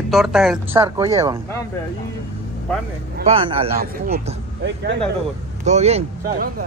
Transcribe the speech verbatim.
¿Tortas del Charco llevan? No, hombre, ahí panes. Pan a la puta. Hey, ¿qué onda, doctor? ¿Todo bien? ¿Qué onda?